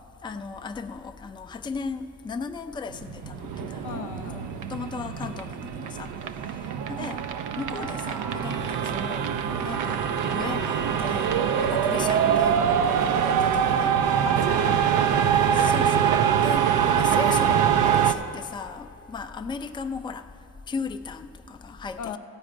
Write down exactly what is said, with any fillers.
あのあでもあのはちねんななねんくらい住んでたの沖縄に。もともとは関東なんだけどさ、で向こうでさ子供たちをなんか親がいてプレッシャーみたいなのがそうそうで最初の私ってさ、まあアメリカもほらピューリタンとかが入ってきて